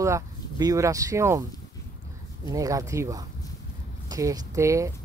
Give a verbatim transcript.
vibración negativa que esté